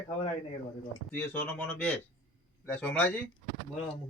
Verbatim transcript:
ખબર આવી નહીં હેરવા દે. તું એ સોનો મોનો બેસ. લે સોમલાજી બોલો.